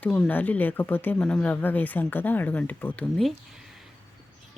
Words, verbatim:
ఉండాలి, లేకపోతే మనం రవ్వ వేసాం కదా అడుగంటిపోతుంది.